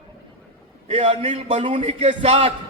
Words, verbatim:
ये अनिल बलूनी के साथ